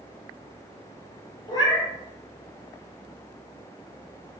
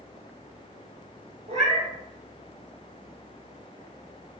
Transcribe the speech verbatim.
(no speech)